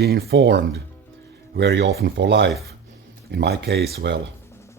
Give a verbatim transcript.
being formed very often for life. In my case, well,